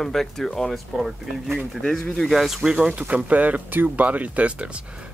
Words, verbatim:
Welcome back to Honest Product Review. In today's video, guys, we're going to compare two battery testers.